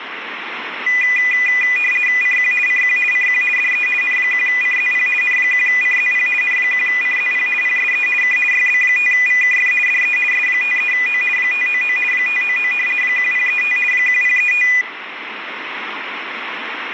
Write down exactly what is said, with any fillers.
(no speech)